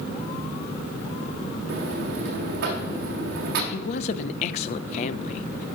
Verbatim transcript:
He was of an excellent family.